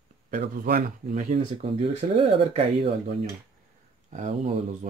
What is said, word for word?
Pero pues bueno, imagínense con Durex. Se le debe haber caído al dueño, a uno de los dueños.